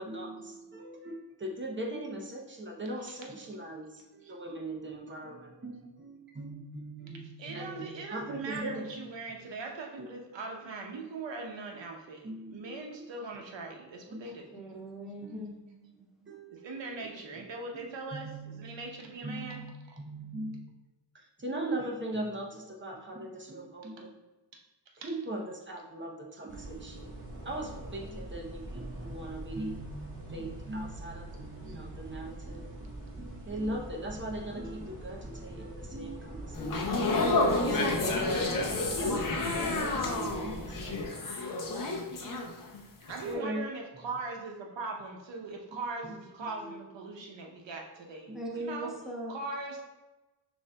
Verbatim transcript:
Nossa. They did. They didn't even sexualize. They don't sexualize the women in that environment. It doesn't. And It I doesn't think it's matter what good. you're wearing today. I tell people this all the time. You can wear a nun outfit. Men still gonna try you. That's what they do. Hmm. It's in their nature. Ain't that what they tell us? It's in their nature to be a man. Do you know another thing I've noticed about how in this room open? People on this app love the toxic shit. I was thinking there'd be people who want to really think outside of the, you know, the narrative. They love it. That's why they're gonna keep regurgitating the same conversation. I be wondering if cars is a problem too. If cars is causing the pollution that we got today. You Baby, know, what's up? cars